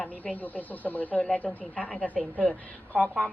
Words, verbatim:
มีเป็นอยู่เป็นสุขเสมอเถิดและจงถึงทางอันเกษมเถิดขอความ